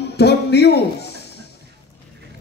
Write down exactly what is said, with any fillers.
Ton News.